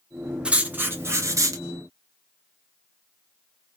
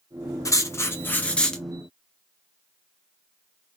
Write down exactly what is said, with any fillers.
(no speech)